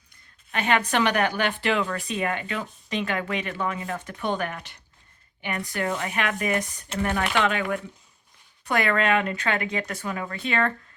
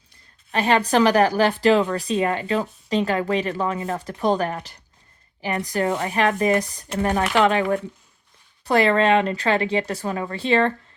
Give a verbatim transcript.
I had some of that left over. See, I don't think I waited long enough to pull that. And so I had this, and then I thought I would play around and try to get this one over here.